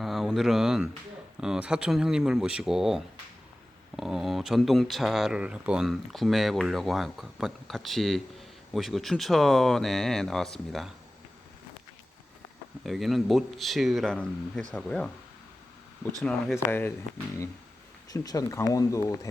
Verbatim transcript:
아, 오늘은 어, 사촌 형님을 모시고 어, 전동차를 한번 구매해 보려고 같이 모시고 춘천에 나왔습니다. 여기는 모츠라는 회사고요. 모츠라는 회사에 춘천 강원도